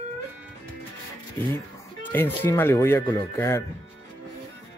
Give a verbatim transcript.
Y encima le voy a colocar